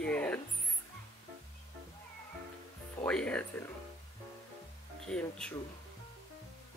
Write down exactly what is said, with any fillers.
years, four years, you know, came through